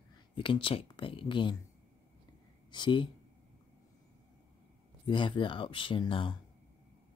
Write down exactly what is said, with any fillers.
you can check back again. See, you have the option now.